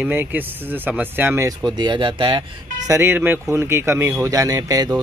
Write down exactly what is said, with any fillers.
में किस समस्या में इसको दिया जाता है। शरीर में खून की कमी हो जाने पे दोस्तों